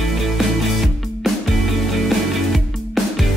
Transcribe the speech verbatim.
(no speech)